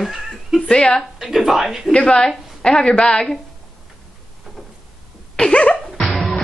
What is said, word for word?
See ya. Goodbye. Goodbye. I have your bag.